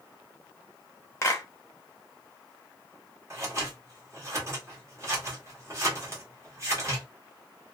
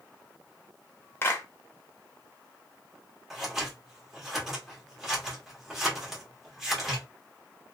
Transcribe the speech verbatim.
(no speech)